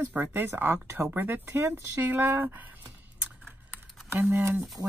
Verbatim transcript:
His birthday's October the tenth, Sheila. And then